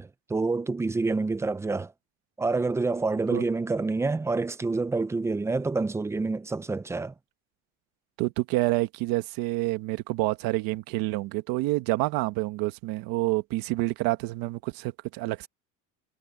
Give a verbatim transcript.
तो तू PC gaming की तरफ जा। और अगर तुझे अफोर्डेबल गेमिंग करनी है और एक्सक्लूसिव टाइटल खेलना है तो कंसोल गेमिंग सबसे अच्छा है। तो तू कह रहा है कि जैसे मेरे को बहुत सारे गेम खेलने होंगे तो ये जमा कहाँ पे होंगे उसमें, वो पीसी बिल्ड कराते समय में कुछ कुछ अलग